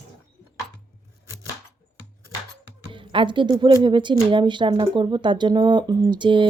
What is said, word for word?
আজকে দুপুরে ভেবেছি নিরামিষ রান্না করব, তার জন্য যে